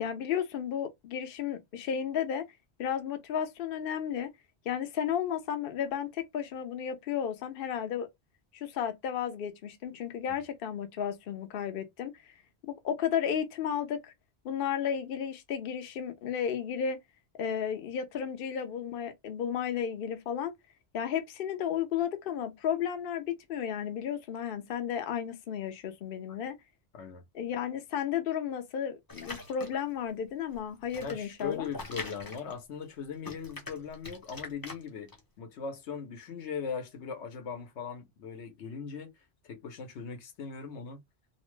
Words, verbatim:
Yani biliyorsun bu girişim şeyinde de biraz motivasyon önemli. Yani sen olmasam ve ben tek başıma bunu yapıyor olsam herhalde şu saatte vazgeçmiştim. Çünkü gerçekten motivasyonumu kaybettim. Bu, o kadar eğitim aldık. Bunlarla ilgili işte girişimle ilgili e, yatırımcıyla bulma, bulmayla ilgili falan. Ya hepsini de uyguladık ama problemler bitmiyor yani biliyorsun Ayhan sen de aynısını yaşıyorsun benimle. Aynen. E, Yani sende durum nasıl? Bir problem var dedin ama Ya hayırdır şöyle inşallah. bir problem var. Aslında çözemeyeceğimiz bir problem yok ama dediğin gibi motivasyon düşünce veya işte böyle acaba mı falan böyle gelince tek başına çözmek istemiyorum onu.